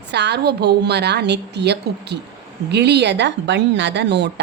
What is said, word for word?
ಸಾರ್ವಭೌಮರ ನೆತ್ತಿಯ ಕುಕ್ಕಿ, ಗಿಳಿಯದ ಬಣ್ಣದ ನೋಟ.